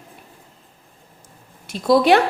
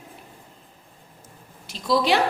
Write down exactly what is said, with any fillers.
ठीक हो गया।